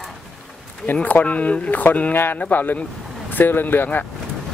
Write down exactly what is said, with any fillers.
เห็นคนคนงานหรือเปล่าเรื่องเสื้อเหลืองๆอ่ะ